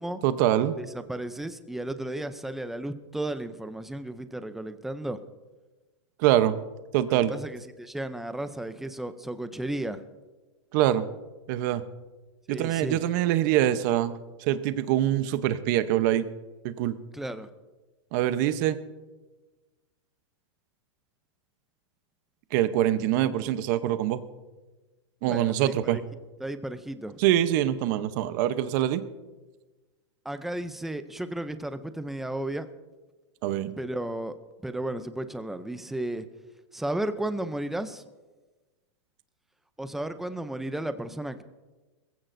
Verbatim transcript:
Total. Desapareces y al otro día sale a la luz toda la información que fuiste recolectando. Claro, total. Lo que pasa es que si te llegan a agarrar, sabes que eso es socochería. Claro, es verdad. Yo Sí, también, yo sí, también elegiría esa, ser típico un super espía que habla ahí. Qué cool. claro. A ver, dice que el cuarenta y nueve por ciento está de acuerdo con vos. O con Bueno, está ahí nosotros, pues. parejito. Está ahí parejito. Sí, sí, no está mal, no está mal. A ver qué te sale a ti. Acá dice, yo creo que esta respuesta es media obvia, A ver. pero, pero bueno, se puede charlar. Dice, ¿saber cuándo morirás o saber cuándo morirá la persona que,